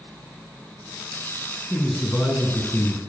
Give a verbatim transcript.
It is divided between